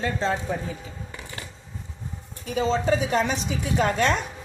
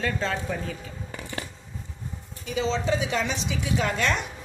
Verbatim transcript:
Dot பண்ணியிருக்கேன். இதை ஒட்டுறதுக்கான ஸ்டிக்குக்காக